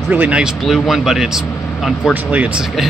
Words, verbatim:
really nice blue one, but it's unfortunately it's